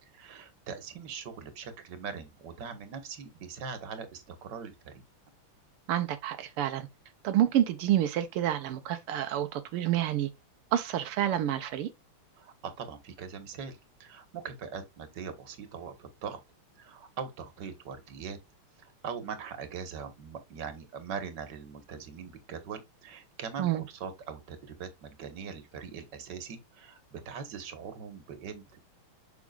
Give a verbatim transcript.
تقسيم الشغل بشكل مرن ودعم نفسي بيساعد على استقرار الفريق. عندك حق فعلا. طب ممكن تديني مثال كده على مكافأة أو تطوير مهني أثر فعلا مع الفريق؟ اه طبعا في كذا مثال: مكافآت مادية بسيطة وقت الضغط، أو تغطية ورديات، أو منح أجازة م- يعني مرنة للملتزمين بالجدول. كمان مم. كورسات أو تدريبات مجانية للفريق الأساسي بتعزز شعورهم بقيمة